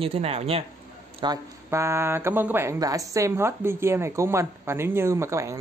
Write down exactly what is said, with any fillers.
như thế nào nha. Rồi, và cảm ơn các bạn đã xem hết video này của mình. Và nếu như mà các bạn